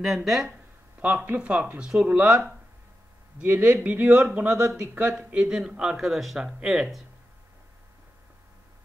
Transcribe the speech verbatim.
de farklı farklı sorular gelebiliyor. Buna da dikkat edin arkadaşlar. Evet.